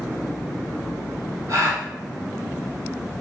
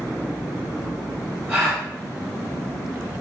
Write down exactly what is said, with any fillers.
(no speech)